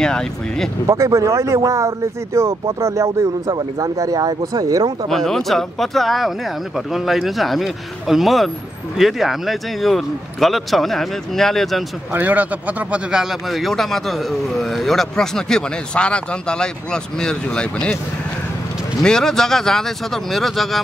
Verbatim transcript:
पक्कै पनि अहिले उहाँहरूले चाहिँ त्यो पत्र ल्याउँदै हुनुहुन्छ भन्ने जानकारी आएको छ। हेरौँ तपाईँ। हुन्छ, पत्र आयो भने हामीले भट्काउन लगाइदिन्छौँ। हामी म यदि हामीलाई चाहिँ यो गलत छ भने हामी न्यायालय जान्छौँ। अनि एउटा त पत्र पत्रिकालाई एउटा मात्र एउटा प्रश्न के भने सारा जनतालाई प्लस मेयरज्यूलाई पनि मेरो जग्गा जाँदैछ त मेरो जग्गा